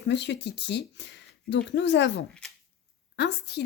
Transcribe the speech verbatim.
Monsieur Tiki. Donc nous avons un stylo